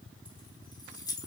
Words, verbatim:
(no speech)